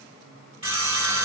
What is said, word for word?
(no speech)